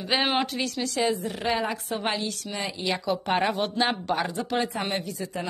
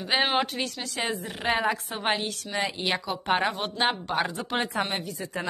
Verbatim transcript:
Wymoczyliśmy się, zrelaksowaliśmy i jako para wodna bardzo polecamy wizytę na